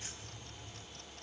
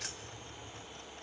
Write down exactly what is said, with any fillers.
(no speech)